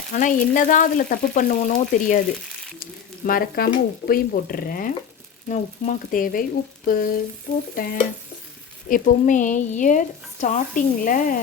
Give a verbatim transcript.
ஆனால் என்னதான் அதில் தப்பு பண்ணுவனோ தெரியாது. மறக்காமல் உப்பையும் போட்டுடுறேன். நான் உப்புமாக்கு தேவை உப்பு போட்டேன். எப்போவுமே இயர் ஸ்டார்டிங்கில்